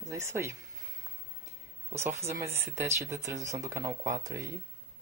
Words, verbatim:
Mas é isso aí. Vou só fazer mais esse teste da transmissão do canal quatro aí.